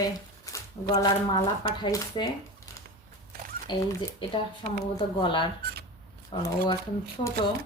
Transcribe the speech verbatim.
গলার মালা পাঠাইছে, এই যে এটা সম্ভবত গলার, কারণ ও এখন ছোট।